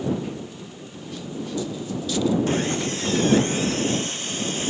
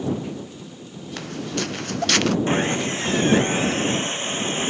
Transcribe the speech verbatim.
(no speech)